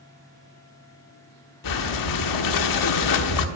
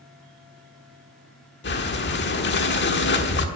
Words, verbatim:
(no speech)